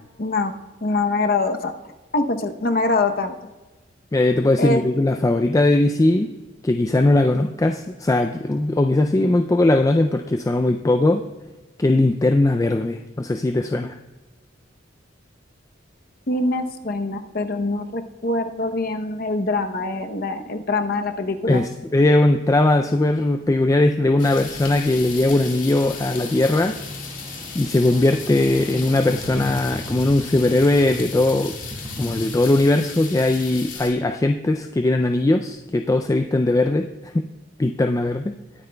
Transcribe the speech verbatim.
No, no me agradó tanto. Ay, pues no me agradó tanto. Mira, yo te puedo decir mi Eh, película favorita de D C, que quizás no la conozcas, o sea, o quizás sí, muy pocos la conocen porque sonó muy poco, que es Linterna Verde. No sé si te suena. sí me suena, pero no recuerdo bien el drama, eh, la- el, drama de la película. Es, es un trama súper peculiar, es de una persona que le lleva un anillo a la Tierra y se convierte en una persona, como en un superhéroe de todo, como de todo el universo, que hay, hay agentes que tienen anillos, que todos se visten de verde, linterna verde.